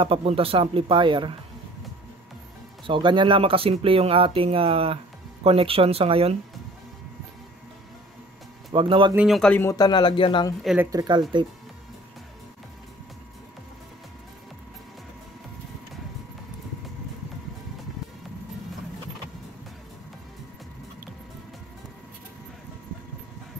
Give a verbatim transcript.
papunta sa amplifier. So ganyan lamang kasimple yung ating uh, connection sa ngayon. Wag na wag ninyong kalimutan na lagyan ng electrical tape.